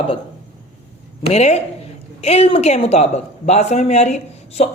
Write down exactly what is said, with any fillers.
मेरे इल्म के मुताबिक। बात समझ में आ रही है। सो